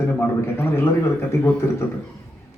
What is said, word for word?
ಮಾಡ್ಬೇಕು. ಯಾಕಂದ್ರೆ ಎಲ್ಲರಿಗೂ ಅದು ಕತೆ ಗೊತ್ತಿರ್ತದೆ.